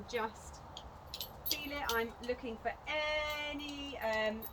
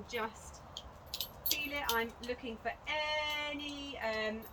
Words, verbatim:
Just feel it. I'm looking for any um,